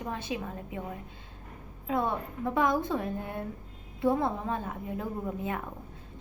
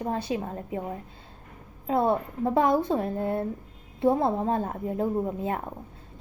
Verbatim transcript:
ကျမရှိမှလည်းပြောတယ်အဲ့တော့မပါဘူးဆိုရင်လည်းသူကမှဘာမှလာပြီးလှုပ်လို့တော့မရဘူး